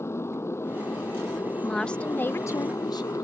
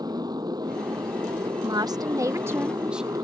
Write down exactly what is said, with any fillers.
Marston may return when she